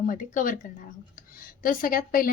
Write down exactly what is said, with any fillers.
मध्ये कव्हर करणार आहोत. तर सगळ्यात पहिल्यांदा